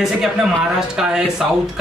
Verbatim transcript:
जैसे कि अपना महाराष्ट्र का है, साउथ का